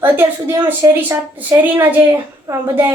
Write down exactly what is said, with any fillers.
અત્યાર સુધી અમે શેરી શેરીના જે બધા